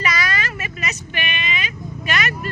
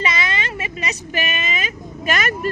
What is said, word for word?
lang, may blush be. God bless.